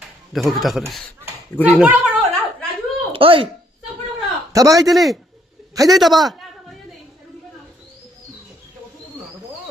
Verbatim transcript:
দেখো কিতা করে এগুলি না রাজু ওই তাবা খাইতেলি খাই যাই তাবা